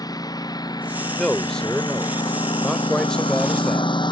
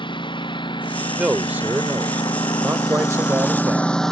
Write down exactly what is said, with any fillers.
No, sir, no. Not quite so bad as that.